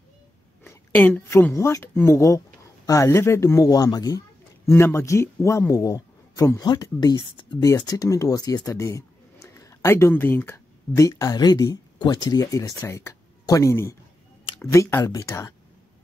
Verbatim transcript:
And from what Mogo uh, leveled Mogo Amagi, Namagi wa Mogo, from what this, their statement was yesterday, I don't think they are ready kuachilia ile strike. Kwa nini? They are better.